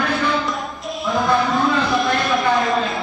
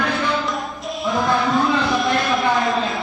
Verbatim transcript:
Ano ba?